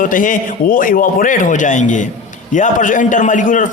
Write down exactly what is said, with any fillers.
होते हैं वो इवापोरेट हो जाएंगे। यहाँ पर जो इंटरमॉलिक्यूलर